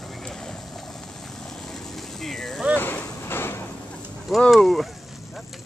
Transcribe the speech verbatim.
Here. Whoa!